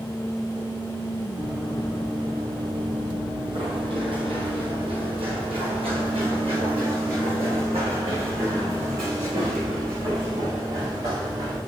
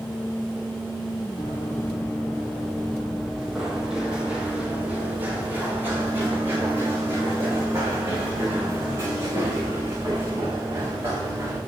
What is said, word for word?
(no speech)